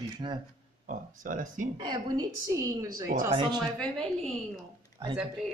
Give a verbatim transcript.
bicho, né? Ó, você olha assim. É bonitinho, gente. Pô, ó, só gente... não é vermelhinho. Mas gente... é preto.